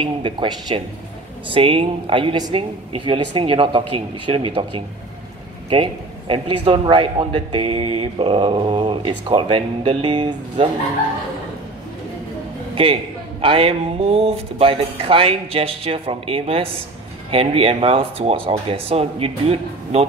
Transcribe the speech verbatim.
the question, saying, are you listening? If you're listening, you're not talking. You shouldn't be talking. Okay? And please don't write on the table. It's called vandalism. Okay. I am moved by the kind gesture from Amos, Henry and Miles towards August. So you do notice